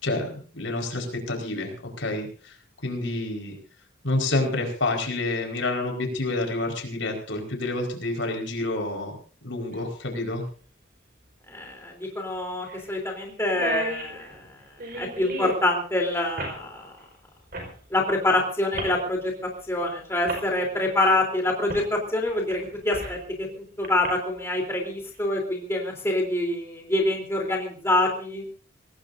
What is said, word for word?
cioè le nostre aspettative, ok? Quindi non sempre è facile mirare a un obiettivo ed arrivarci diretto, il più delle volte devi fare il giro lungo, capito? Ehm, dicono che solitamente è più importante il la preparazione che la progettazione, cioè essere preparati. La progettazione vuol dire che tu ti aspetti che tutto vada come hai previsto e quindi è una serie di di eventi organizzati